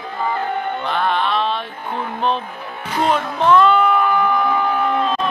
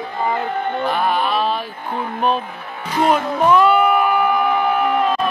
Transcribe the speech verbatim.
Ai,คุณมงคุณมง